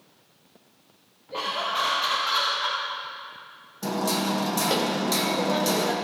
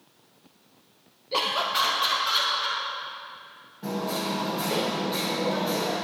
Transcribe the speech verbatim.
(no speech)